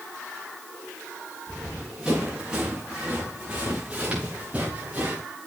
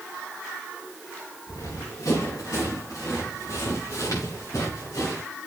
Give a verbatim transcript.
(no speech)